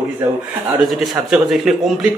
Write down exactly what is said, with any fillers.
পঢ়ি যাও আৰু যদি সাবজেক্ট যেখিনি কমপ্লিট